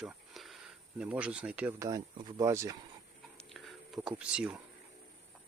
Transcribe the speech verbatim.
то не можуть знайти в базі покупців.